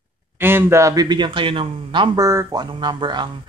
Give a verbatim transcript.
And uh, bibigyan kayo ng number, kung anong number ang